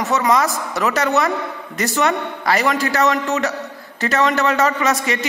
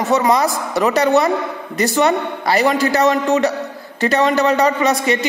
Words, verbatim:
for mass rotor one, this one I one theta one two theta one double dot plus kt